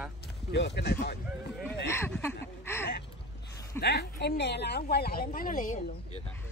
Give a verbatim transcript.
Chưa, cái này thôi. Nè. Nè. Em nè là ông quay lại em thấy nó liền luôn.